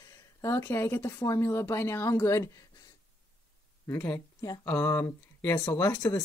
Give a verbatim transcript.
Okay, I get the formula by now. I'm good. Okay. Yeah. Um. Yeah, so last of the